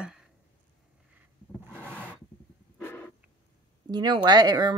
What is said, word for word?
You know what? It